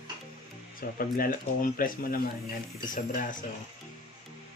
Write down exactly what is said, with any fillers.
So pag compress mo naman yan dito sa braso,